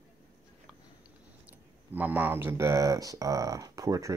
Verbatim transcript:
my mom's and dad's uh, portrait.